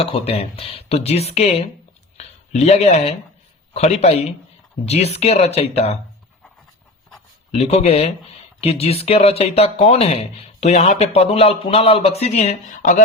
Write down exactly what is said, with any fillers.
होते हैं। तो जिसके लिया गया है खड़ी पाई, जिसके रचयिता लिखोगे कि जिसके रचयिता कौन है, तो यहाँ पे पद्मलाल पूनालाल बख्शी जी हैं। अगर